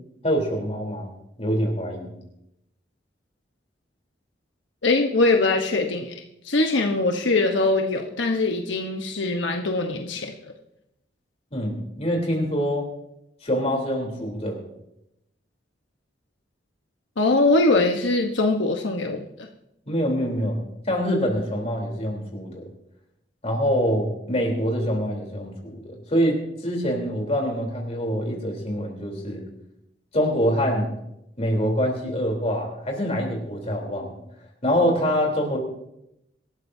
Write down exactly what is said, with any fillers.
它有熊猫吗？有点怀疑。诶，我也不太确定诶。之前我去的时候有，但是已经是蛮多年前了。嗯，因为听说熊猫是用租的。哦，我以为是中国送给我们的。没有没有没有，像日本的熊猫也是用租的，然后美国的熊猫也是用租的，所以之前我不知道你有没有看过一则新闻，就是中国和美国关系恶化，还是哪一个国家我忘了，然后他中国